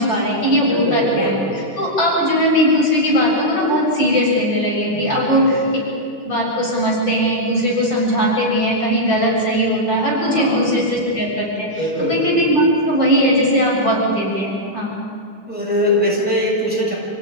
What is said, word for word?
पा रहे हैं कि ये होता क्या है। तो अब जो है हम एक-दूसरे की बातों को ना बहुत सीरियस लेने लगे हैं कि अब एक बात को समझते हैं, एक-दूसरे को समझाते भी हैं, कहीं गलत सही होता है, हर कुछ एक-दूसरे से शेयर करते हैं। तो कहीं न कहीं बात सिर्फ़ वही है जिसे आप वक़्त देते हैं। हाँ। और वैसे मैं ये पूछना चाह